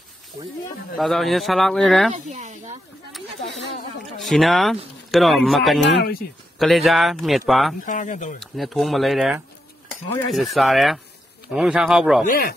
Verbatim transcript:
tao tao như salad đây đấy xin á cái đó mà cần cái lê ra mệt quá nên thuông mà lấy đấy thì xa đấy không sao học rồi